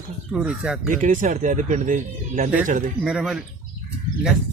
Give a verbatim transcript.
ਧੂਰੀ ਚੱਕ ਇਹ ਕਿਹੜੀ ਸਾਈਡ ਤੇ ਆ ਦੇ ਪਿੰਡ ਦੇ ਲੈਂਦੇ ਚੜਦੇ ਮੇਰੇ ਵੱਲ